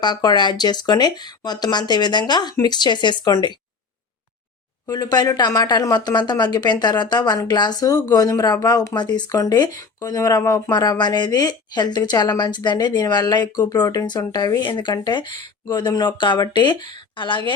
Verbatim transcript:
కరివేపాకు కూడా యాడ్ చేసుకొని మొత్తం అంతా ఈ విధంగా మిక్స్ చేసేసుకోండి. ఉల్లిపాయలు టమాటాలు మొత్తం అంతా మగ్గిపోయిన తర్వాత వన్ గ్లాసు గోధుమ రవ్వ ఉప్మా తీసుకోండి. గోధుమ రవ్వ ఉప్మా రవ్వ అనేది హెల్త్కి చాలా మంచిదండి. దీనివల్ల ఎక్కువ ప్రోటీన్స్ ఉంటాయి, ఎందుకంటే గోధుమ నూక కాబట్టి. అలాగే